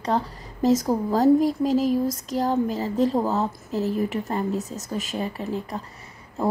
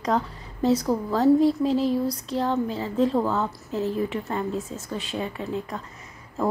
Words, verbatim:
का। मैं इसको वन वीक मैंने यूज़ किया, मेरा दिल हुआ मेरे यूट्यूब फैमिली से इसको शेयर करने का।